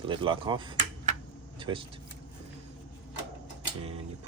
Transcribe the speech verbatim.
lid lock off, twist, and you put